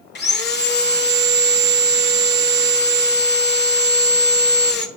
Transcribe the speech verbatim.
(no speech)